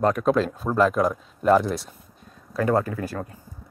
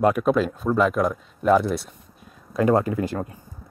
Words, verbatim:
ബാക്കിയൊക്കെ plain, full black colour, large size. അതിൻ്റെ വർക്കിൻ്റെ ഫിനിഷിങ് നോക്കി.